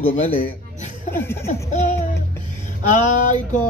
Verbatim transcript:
Gumaling. Ay ko.